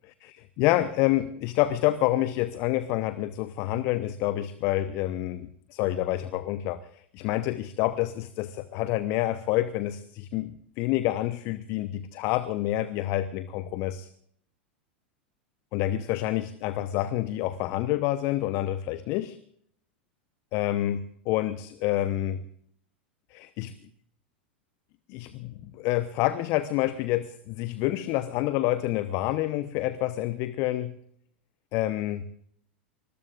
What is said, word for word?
Ja, ähm, ich glaube ich glaube, warum ich jetzt angefangen habe mit so Verhandeln, ist, glaube ich, weil, ähm sorry, da war ich einfach unklar. Ich meinte, ich glaube, das ist das hat halt mehr Erfolg, wenn es sich m weniger anfühlt wie 'n Diktat und mehr wie halt 'ne Kompromiss. Und da gibt's wahrscheinlich einfach Sachen, die auch verhandelbar sind und andere vielleicht nicht. Ähm, und, ähm, ich ich, äh, frage mich halt zum Beispiel jetzt, sich wünschen, dass andere Leute 'ne Wahrnehmung für etwas entwickeln, ähm